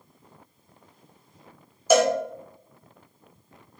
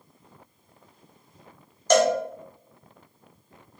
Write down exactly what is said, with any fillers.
(no speech)